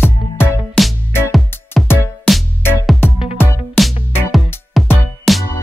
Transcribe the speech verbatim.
(no speech)